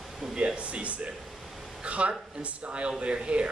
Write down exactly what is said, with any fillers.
who get seasick cut and style their hair